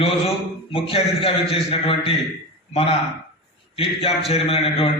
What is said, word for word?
ఈరోజు ముఖ్య అతిథిగా విచ్చేసినటువంటి మన టీట్ క్యాంప్ చైర్మన్ అయినటువంటి